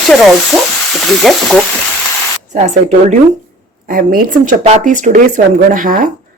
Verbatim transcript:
Also it will get cooked. So as I told you, I have made some chapatis today, so I'm going to have